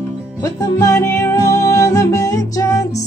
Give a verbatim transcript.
with the mighty roar of the big giant